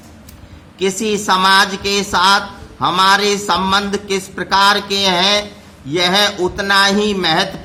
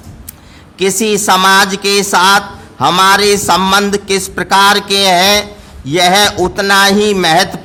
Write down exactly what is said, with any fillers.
किसी समाज के साथ हमारे संबंध किस प्रकार के हैं, यह उतना ही महत्वपूर्ण